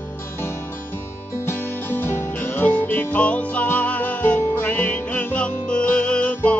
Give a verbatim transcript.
Just because I